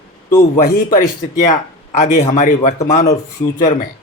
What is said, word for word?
तो वही परिस्थितियाँ आगे हमारे वर्तमान और फ्यूचर में